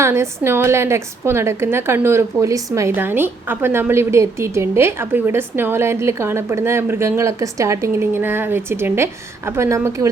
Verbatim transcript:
ആണ് snow land expo നടക്കുന്ന Kannur police മൈതാനി. അപ്പോൾ നമ്മളിവിടെ എത്തിയിട്ടുണ്ട്. അപ്പോൾ ഇവിടെ സ്നോ ലാൻഡിൽ കാണപ്പെടുന്ന മൃഗങ്ങളൊക്കെ സ്റ്റാർട്ടിങ്ങിൽ ഇങ്ങനെ വെച്ചിട്ടുണ്ട്. അപ്പോൾ നമുക്ക്